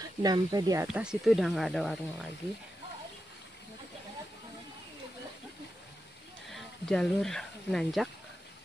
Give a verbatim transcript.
Sampai di atas itu udah nggak ada warung lagi. Jalur nanjak.